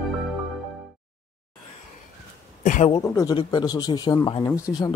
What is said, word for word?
Hi, welcome to Exotic Pet Association. My name is Nishan.